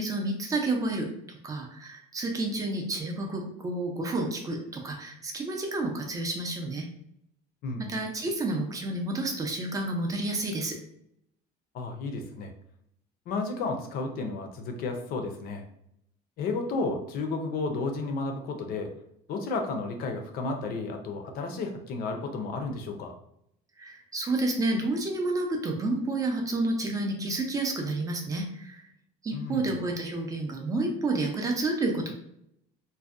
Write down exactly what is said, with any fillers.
そのみっつだけ覚えるとか、通勤中に中国語をごふん聞くとか、隙間時間を活用しましょうね。また、うんうん。小さな目標に戻すと習慣が戻りやすいです。ああ、いいですね。暇時間を使うっていうのは続けやすそうですね。英語と中国語を同時に学ぶことで、どちらかの理解が深まったり、あと新しい発見があることもあるんでしょうか？そうですね。同時に学ぶと文法や発音の違いに気づきやすくなりますね。一方でうん。覚えた表現がもう一方で役立つということ